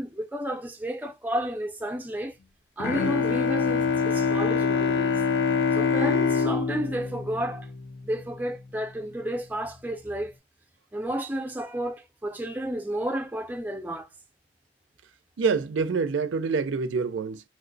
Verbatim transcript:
because of this wake up call in his son's life, Anirudh revisits his college memories. So parents sometimes they forgot they forget that in today's fast-paced life, emotional support for children is more important than marks. Yes, definitely. I totally agree with your points.